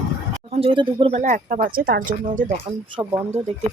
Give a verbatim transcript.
এখন যেহেতু দুপুরবেলা একটা বাজে, তার জন্য যে দোকান সব বন্ধ দেখতে